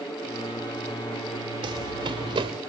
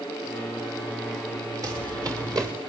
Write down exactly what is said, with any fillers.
(no speech)